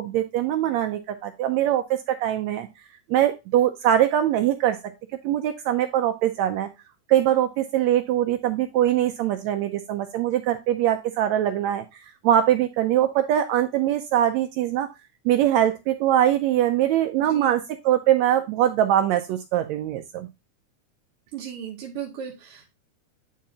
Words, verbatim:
देते हैं, मैं मना नहीं कर पाती। अब मेरा ऑफ़िस का टाइम है, मैं दो सारे काम नहीं कर सकती क्योंकि मुझे एक समय पर ऑफ़िस जाना है। कई बार ऑफ़िस से लेट हो रही है तब भी कोई नहीं समझ रहा है मेरी समस्या, मुझे घर पे भी आके सारा लगना है, वहाँ पे भी करनी है और पता है अंत में सारी चीज़ ना मेरी हेल्थ पे तो आ ही रही है, मेरे ना जी। मानसिक तौर पे मैं बहुत दबाव महसूस कर रही हूँ ये सब। जी, जी, बिल्कुल।